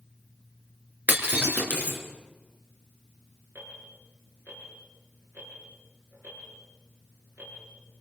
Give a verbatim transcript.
(no speech)